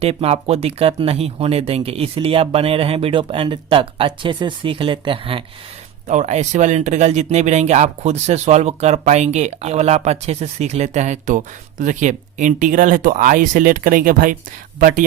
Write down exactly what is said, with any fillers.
Step में आपको दिक्कत नहीं होने देंगे, इसलिए आप बने रहें वीडियो एंड तक, अच्छे से सीख लेते हैं। और ऐसे वाले इंटीग्रल जितने भी रहेंगे आप खुद से सॉल्व कर पाएंगे, ये वाला आप अच्छे से सीख लेते हैं। तो, तो देखिए इंटीग्रल है तो आई से लेट करेंगे भाई, बट